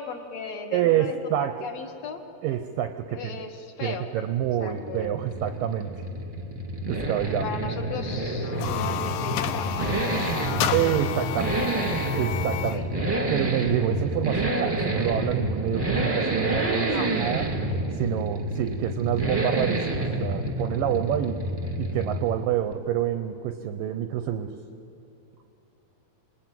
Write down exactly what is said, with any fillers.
porque de todo lo que ha visto exacto, que tiene, es feo. Tiene que ser muy o sea, feo, exactamente. Para nosotros exactamente, exactamente. Pero me digo, esa información claro, no lo hablan en un medio de comunicación, no dicen nada, sino sí, que es unas bombas rarísimas. O sea, pone la bomba y, y quema todo alrededor, pero en cuestión de microsegundos.